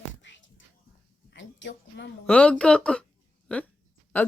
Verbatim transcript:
안 귀엽구만 뭐. 어 귀엽고. 응? 아